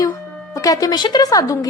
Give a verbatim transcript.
वो कहती है हमेशा तेरा साथ दूंगी।